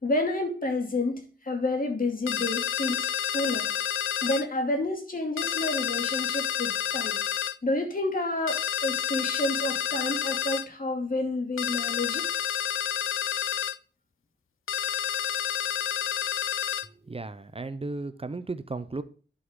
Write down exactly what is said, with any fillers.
When I'm present, a very busy day feels fuller. Then awareness changes my relationship with time. Do you think our restrictions of time affect how will we manage it? Yeah, and uh, coming to the conclude